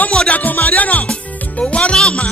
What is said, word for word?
Omo da ko Mariano. O warama.